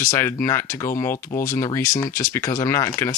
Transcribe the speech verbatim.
decided not to go multiples in the recent just because I'm not going to